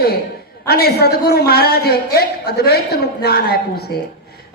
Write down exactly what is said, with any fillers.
અને સદગુરુ મહારાજે એક અદ્વૈતનું જ્ઞાન આપ્યું છે।